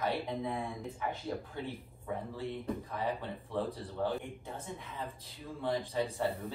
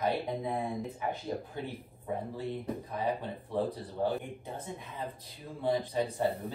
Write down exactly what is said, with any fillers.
height, and then it's actually a pretty friendly kayak when it floats as well. It doesn't have too much side-to-side movement.